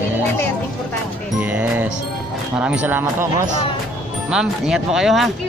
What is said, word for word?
Yes. Yes. Maraming salamat po, boss. Ma'am, ingat po kayo ha.